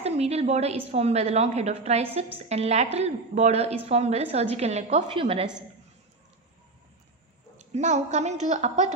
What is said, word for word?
the medial border is formed by the long head of triceps and lateral border is formed by the surgical neck of humerus. Now coming to the upper